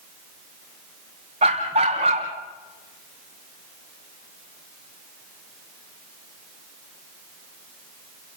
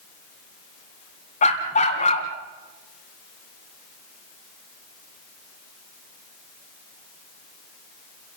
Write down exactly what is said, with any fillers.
(no speech)